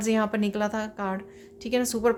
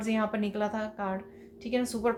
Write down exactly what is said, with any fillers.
यहाँ पर निकला था कार्ड, ठीक है ना, सुपर